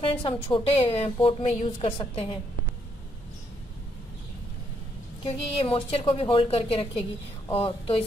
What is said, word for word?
Friends हम छोटे pot में यूज कर सकते हैं क्योंकि ये मॉइस्चर को भी होल्ड करके रखेगी। और तो